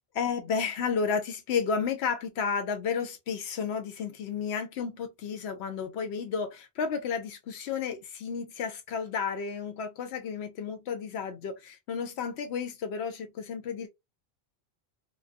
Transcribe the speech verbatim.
Eh beh, allora ti spiego, a me capita davvero spesso, no, di sentirmi anche un po' tesa quando poi vedo proprio che la discussione si inizia a scaldare, è un qualcosa che mi mette molto a disagio. Nonostante questo, però cerco sempre di